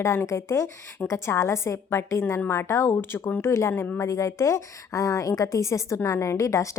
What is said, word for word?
చేయడానికైతే ఇంకా చాలాసేపు పట్టిందనమాట. ఊడ్చుకుంటూ ఇలా నెమ్మదిగా అయితే ఇంకా తీసేస్తున్నానండి డస్ట్